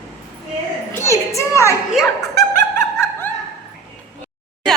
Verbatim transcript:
തിരിച്ചു